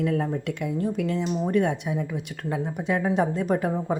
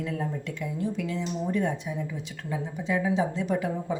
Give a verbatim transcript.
മീനെല്ലാം വെട്ടിക്കഴിഞ്ഞു. പിന്നെ ഞാൻ മോര് കാച്ചാനായിട്ട് വെച്ചിട്ടുണ്ടായിരുന്നു. അപ്പോൾ ചേട്ടൻ ചന്തയിൽ പോയിട്ട് കുറച്ച്